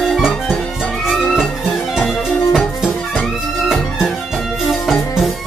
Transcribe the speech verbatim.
(no speech)